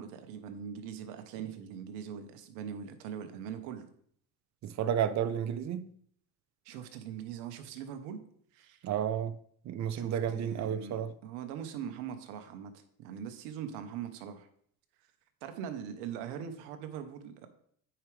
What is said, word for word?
تقريبا انجليزي بقى، تلاقيني في الانجليزي والاسباني والايطالي والالماني كله. تتفرج على الدوري الانجليزي؟ شفت الانجليزي، اه شفت ليفربول. اه الموسم ده شفت جامدين قوي بصراحة. هو ده موسم محمد صلاح عامة، يعني ده السيزون بتاع محمد صلاح. تعرف ان ال- اللي قاهرني في حوار ليفربول